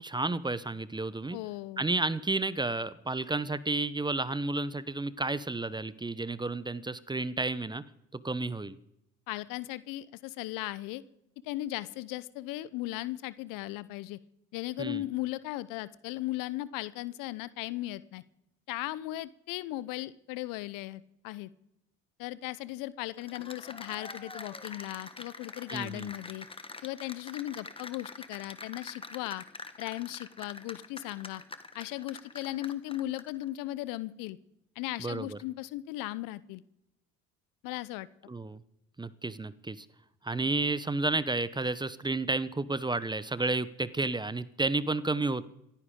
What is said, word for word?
छान उपाय सांगितले हो तुम्ही. हो. आणि आणखी नाही का पालकांसाठी किंवा लहान मुलांसाठी तुम्ही काय सल्ला द्याल, की जेणेकरून त्यांचा स्क्रीन टाईम आहे ना, तो कमी होईल? पालकांसाठी असा सल्ला आहे, की त्यांनी जास्तीत जास्त वेळ मुलांसाठी द्यायला पाहिजे. जेणेकरून हं. मुलं काय होतात आजकाल मुलांना पालकांचा आहे ना टाईम मिळत नाही. त्यामुळे ते मोबाईलकडे वळले आहेत आहेत. तर त्यासाठी जर पालकांनी त्यांना थोडंसं बाहेर कुठे वॉकिंगला किंवा कुठेतरी हं, हं. गार्डनमध्ये किंवा त्यांच्याशी तुम्ही गप्पा गोष्टी करा, त्यांना शिकवा, राईम्स शिकवा, गोष्टी सांगा. अशा गोष्टी केल्याने मग ती मुलं पण तुमच्यामध्ये रमतील आणि अशा बरोबर. गोष्टींपासून ते लांब राहतील. मला असं वाटतं. हो. नक्कीच, नक्कीच. आणि समजा नाही का एखाद्याचा स्क्रीन टाईम खूपच वाढलाय, सगळ्या युक्त्या केल्या आणि त्यांनी पण कमी होत